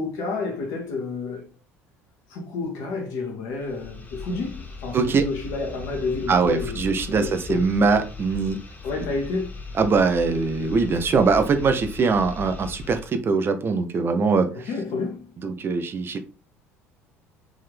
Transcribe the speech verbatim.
Fukuoka et peut-être, heu, Fukuoka et je dirais, ouais, heu, Fuji. Enfin Fuji, OK. Yoshida, il y a pas mal de villes Ah ouais, Fuji, Yoshida, ça c'est Ouais, tu magnifique. as été? Ah bah, heu, oui, bien sûr. Bah, en fait, moi, j'ai fait un un un super trip au Japon, donc heu, vraiment, heu, OK, trop bien. donc heu, j'ai j'ai